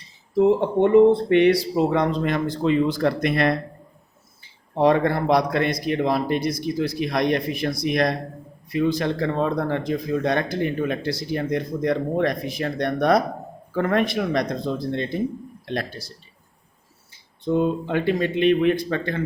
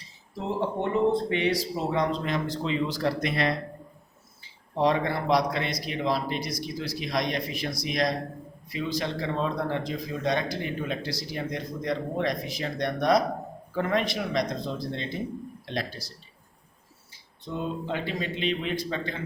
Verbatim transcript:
तो Apollo space programmes में हम इसको यूज़ करते हैं। और अगर हम बात करें इसकी एडवांटेजेस की, तो इसकी हाई एफिशिएंसी है। Fuel cell convert the energy of fuel directly into electricity and therefore they are more efficient then the conventional methods of generating electricity. So ultimately we expect